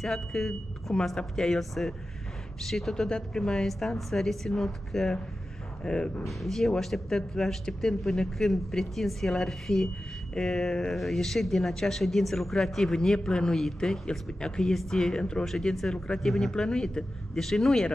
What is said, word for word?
Că cum asta putea el să... Și totodată prima instanță a reținut că eu, așteptând, așteptând până când pretins el ar fi ieșit din acea ședință lucrativă neplănuită, el spunea că este într-o ședință lucrativă neplănuită, deși nu era